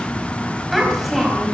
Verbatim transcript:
Okay